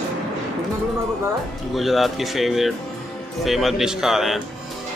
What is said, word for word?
गुजरात की favourite famous dish खा रहे हैं।